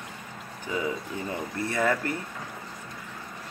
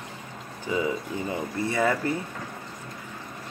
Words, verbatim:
to, you know, be happy.